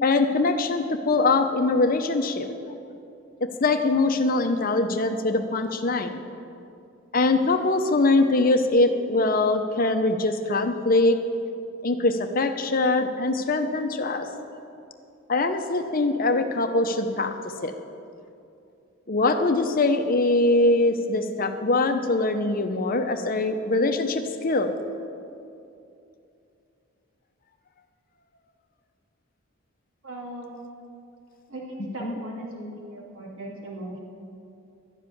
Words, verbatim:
and connection to pull off in a relationship. It's like emotional intelligence with a punchline. And couples who learn to use it well can reduce conflict, increase affection, and strengthen trust. I honestly think every couple should practice it. What would you say is the step one to learning you more as a relationship skill? Well, I think step one is really the partner's emotion.